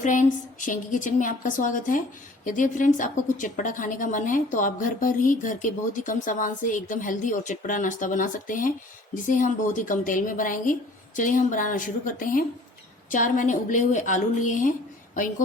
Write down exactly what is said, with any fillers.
Friends, शेंकी kitchen में आपका स्वागत है। यदि फ्रेंड्स आपको कुछ चटपटा खाने का मन है तो आप घर पर ही घर के बहुत ही कम सामान से एकदम हेल्दी और चटपटा नाश्ता बना सकते हैं, जिसे हम बहुत ही कम तेल में बनाएंगे। चलिए हम बनाना शुरू करते हैं। चार मैंने उबले हुए आलू लिए हैं और इनको